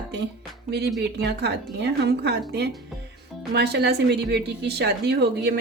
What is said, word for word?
खाते हैं, मेरी बेटियां खाती हैं, हम खाते हैं। माशाल्लाह से मेरी बेटी की शादी हो गई है।